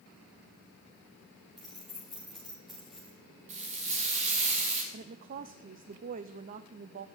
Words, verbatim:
And at McCloskey's, the boys were knocking the ball